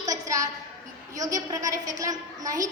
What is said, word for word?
कचरा योग्य प्रकारे फेकला नाही